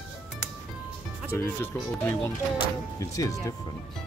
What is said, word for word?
So you just got ordinary one. You can see it's different.